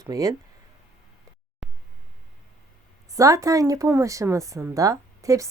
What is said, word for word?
unutmayın. Zaten yapım aşamasında tepsi